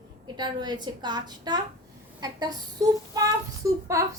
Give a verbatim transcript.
এটা রয়েছে কাচটা, একটা সুপার সুপার